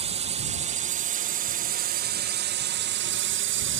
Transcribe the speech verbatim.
(no speech)